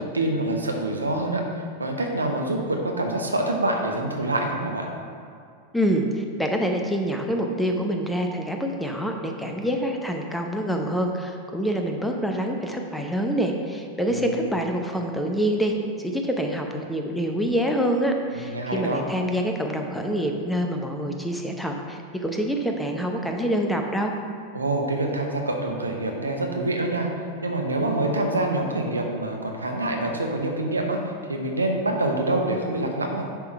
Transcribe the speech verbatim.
Tự tin hoặc là sợ rủi ro hơn ạ? Và cái cách nào mà giúp vượt qua cảm giác sợ thất bại để dần thử lại không hả bạn? Ừm, bạn có thể là chia nhỏ cái mục tiêu của mình ra thành các bước nhỏ để cảm giác cái thành công nó gần hơn, cũng như là mình bớt lo lắng về thất bại lớn nè. Bạn cứ xem thất bại là một phần tự nhiên đi, sẽ giúp cho bạn học được nhiều điều quý giá hơn á. Ừm, nghe Khi hay mà bạn đó. tham gia cái cộng đồng khởi nghiệp nơi mà mọi người chia sẻ thật thì cũng sẽ giúp cho bạn không có cảm thấy đơn độc đâu. Ồ, cái việc tham gia cộng đồng khởi nghiệp nghe rất thú vị đó nha. Nhưng mà nếu mà mới tham gia nhóm khởi nghiệp mà còn khá ngại và chưa có nhiều kinh nghiệm á, thì mình nên bắt đầu từ đâu để không bị lạc lõng ạ?